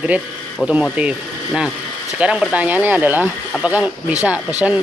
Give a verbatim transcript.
Grade otomotif. Nah, sekarang pertanyaannya adalah apakah bisa pesan